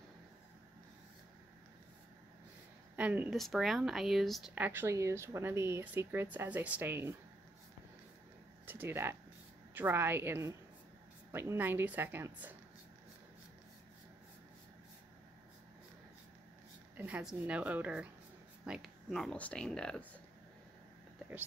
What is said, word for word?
And this brown, I used, actually used one of the Secrets as a stain to do that. Dry in like ninety seconds. And has no odor like normal stain does. But there's